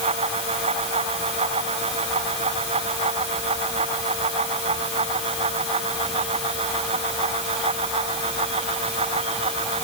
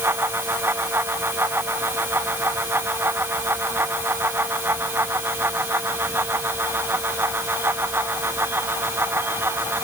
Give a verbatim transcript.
(no speech)